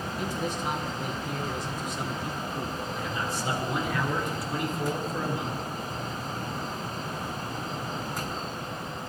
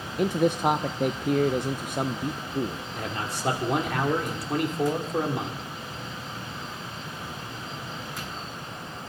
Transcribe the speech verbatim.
Into this topic they peered as into some deep pool. I have not slept one hour in twenty-four for a month.